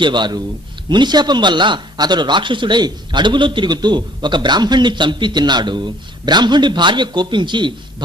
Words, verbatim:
వారు. మునిశాపం వల్ల అతడు రాక్షసుడై అడవిలో తిరుగుతూ ఒక బ్రాహ్మణ్ణి చంపి తిన్నాడు. బ్రాహ్మణుడి భార్య కోపించి